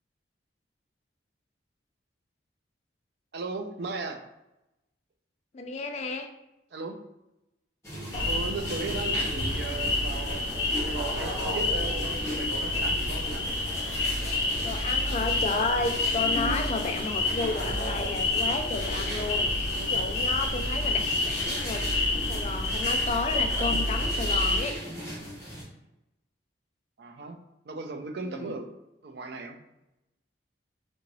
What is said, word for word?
Alo, Mai à? Mình nghe nè. Alo. Ờ, đợt tới đây đang chuẩn bị ờ, vào vào cái tiết ờ, cho mọi người có ăn có gì ăn. Đồ ăn hả? Trời ơi, tôi nói mà bạn mà học vô đoạn này là quá trời đồ ăn luôn. Ví dụ nhó, tôi thấy là đặc sản rồi Sài Gòn phải nói tới là cơm tấm Sài Gòn ấy. À ha. Nó có giống với cơm tấm ở ở ngoài này không?